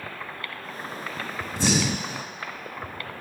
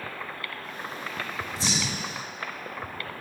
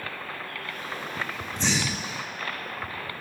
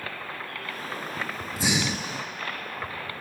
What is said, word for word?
(no speech)